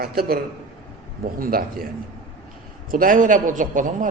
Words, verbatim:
اعتبر مهم ذات يعني خدای ولا بوزق بطن